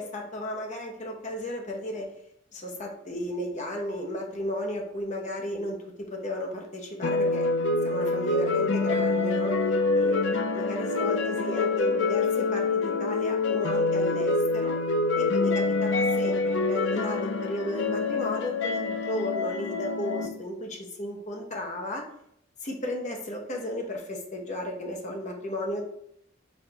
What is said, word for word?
È stata magari anche un'occasione per dire, sono stati negli anni matrimoni a cui magari non tutti potevano partecipare perché siamo una famiglia veramente grande, no? E magari svoltisi anche in diverse parti d'Italia o anche all'estero. E quindi capitava sempre che al di là del periodo del matrimonio, quel giorno lì d'agosto in cui ci si incontrava, si prendesse l'occasione per festeggiare, che ne so, il matrimonio